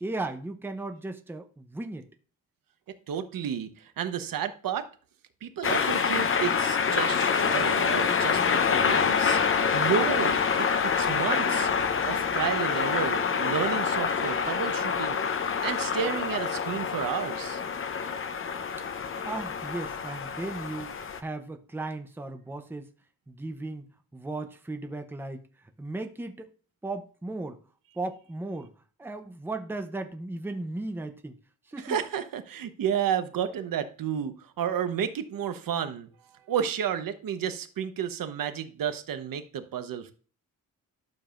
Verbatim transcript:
A I, you cannot just uh, wing it. Yeah, totally. And the sad part, people still think it's just just practice. No, it's months of trial and error, learning software, troubleshooting, and staring at a screen for hours. Ah, yes, and then you have uh, clients or bosses giving watch feedback like make it pop more, pop more. Uh, what does that even mean? I think. Yeah, I've gotten that too. Or, or make it more fun. Oh, sure, let me just sprinkle some magic dust and make the puzzle.